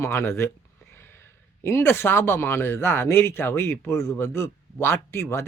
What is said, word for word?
சாபமானது. இந்த சாபமானது தான் அமெரிக்காவை இப்பொழுது வந்து வாட்டி வத